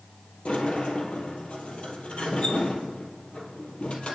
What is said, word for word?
(no speech)